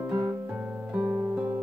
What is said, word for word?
(no speech)